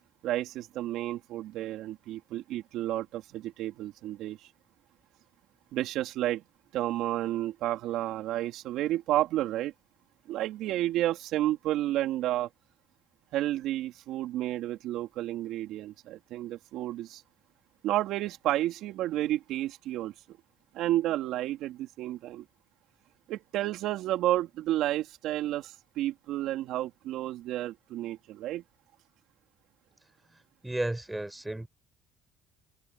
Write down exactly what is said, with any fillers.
Rice is the main food there, and people eat a lot of vegetables and dish. Dishes like taman, pakla, rice are very popular, right? Like the idea of simple and uh, healthy food made with local ingredients. I think the food is not very spicy but very tasty also, and uh, light at the same time. It tells us about the lifestyle of people and how close they are to nature, right? Yes, yes,